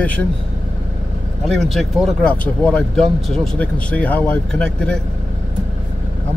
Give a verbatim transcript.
I'll even take photographs of what I've done so, so they can see how I've connected it.